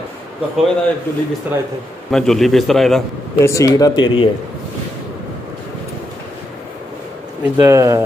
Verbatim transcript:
देखो ਇਹਦਾ ਜੁੱਲੀ ਬਿਸਤਰਾ ਇੱਥੇ ਮੈਂ ਜੁੱਲੀ ਬਿਸਤਰਾ ਇਹਦਾ ਇਹ ਸੀਟ ਆ ਤੇਰੀ ਹੈ ਇਹਦਾ